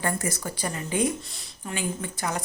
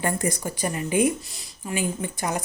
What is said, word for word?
తీసుకొచ్చానండి. నేను మీకు చాలా